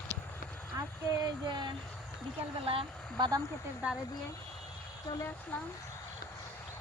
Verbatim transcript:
আজকে এই যে বিকেলবেলা বাদাম ক্ষেতের ধারে দিয়ে চলে আসলাম।